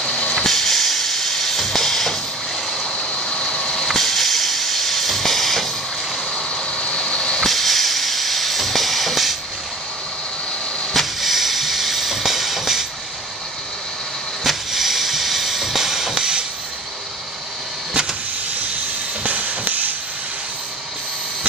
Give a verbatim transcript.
(no speech)